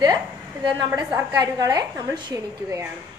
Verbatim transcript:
ഇത് നമ്മുടെ സർക്കാരുകളെ നമ്മൾ ക്ഷണിക്കുകയാണ്.